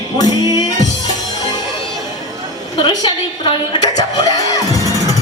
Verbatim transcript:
पुढे पुरुषाने प्रवीण त्याच्या पुढे